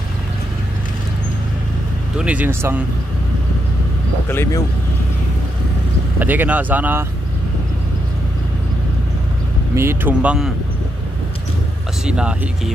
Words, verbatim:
tu ni jing sang kalemiu adeke na zana mi thumbang asina hi ki